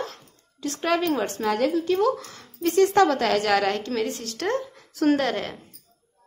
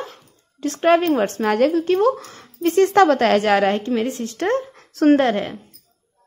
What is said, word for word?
Describing words में आ जाए, क्योंकि वो विशेषता बताया जा रहा है कि मेरी सिस्टर सुंदर है।